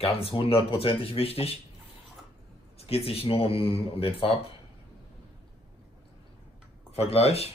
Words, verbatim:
ganz hundertprozentig wichtig. Es geht sich nur um, um den Farbvergleich.